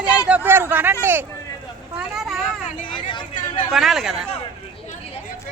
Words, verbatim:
కొనాలి కదా.